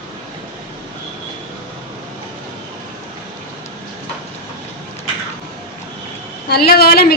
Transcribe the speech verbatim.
നല്ലപോലെ